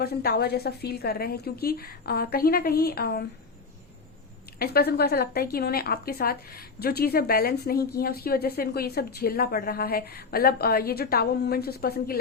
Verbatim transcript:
Person tower जैसा feel कर रहे हैं, क्योंकि आ, कहीं ना कहीं आ, इस पर्सन को ऐसा लगता है कि इन्होंने आपके साथ जो चीजें बैलेंस नहीं की हैं उसकी वजह से इनको ये सब झेलना पड़ रहा है। मतलब ये जो टावर मूवमेंट्स उस पर्सन की